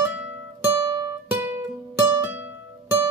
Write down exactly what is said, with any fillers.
(no speech)